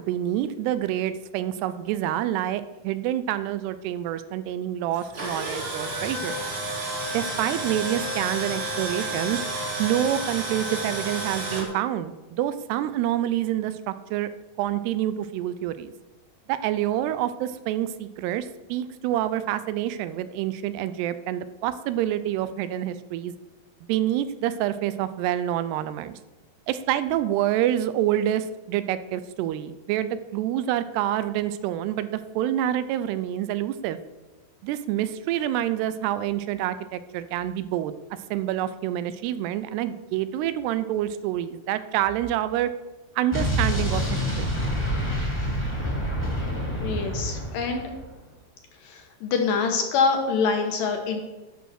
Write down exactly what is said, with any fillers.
Beneath the Great Sphinx of Giza lie hidden tunnels or chambers containing lost knowledge or treasure. Despite various scans and explorations, no conclusive evidence has been found, though some anomalies in the structure continue to fuel theories. The allure of the Sphinx secrets speaks to our fascination with ancient Egypt and the possibility of hidden histories beneath the surface of well known monuments. It's like the world's oldest detective story, where the clues are carved in stone but the full narrative remains elusive. This mystery reminds us how ancient architecture can be both a symbol of human achievement and a gateway to untold stories that challenge our understanding of history. Yes, and the Nazca lines are in